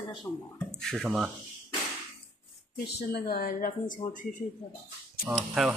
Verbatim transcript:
这是什么？是什么？这是那个热风枪吹吹的。啊，拍吧。